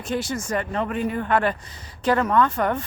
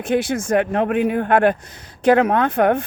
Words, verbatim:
medications that nobody knew how to get him off of.